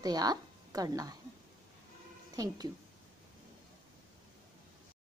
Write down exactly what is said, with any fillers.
तैयार करना है। Thank you.